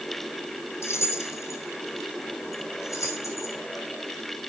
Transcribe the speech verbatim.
(no speech)